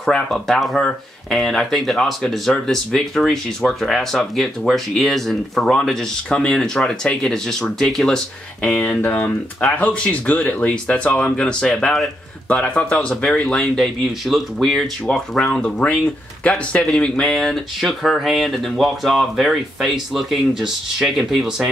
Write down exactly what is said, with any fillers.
crap about her, and I think that Asuka deserved this victory. She's worked her ass off to get to where she is, and for Ronda to just come in and try to take it is just ridiculous, and um, I hope she's good at least. That's all I'm going to say about it, but I thought that was a very lame debut. She looked weird. She walked around the ring, got to Stephanie McMahon, shook her hand, and then walked off, very face-looking, just shaking people's hands.